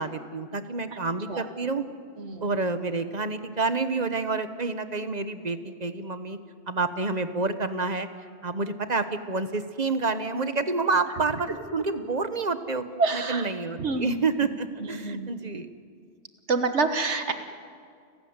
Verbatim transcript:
देती हूँ ताकि मैं काम भी अच्छा। करती रहूँ हुँ। और मेरे गाने के गाने भी हो जाएँ और कहीं न कहीं मेरी बेटी कहेगी मम्मी अब आपने हमें बोर करना है। अब मुझे पता है आपके कौन से सेम गाने हैं। मुझे कहती है मम्मा आप बार-बार सुन के बोर नहीं होते हो? मैं कहा नहीं हुँ, होती। हुँ, हुँ, हुँ। जी। तो मतलब